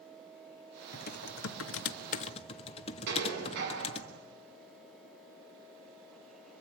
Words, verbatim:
(no speech)